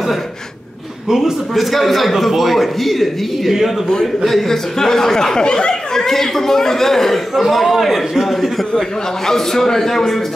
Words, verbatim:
Like, who was the person? This guy was like the, the void. void. He did. He did. You got the void? Yeah, you guys. You guys like, oh, it came from over there. I'm like, oh my god. I was chilling right there when he was.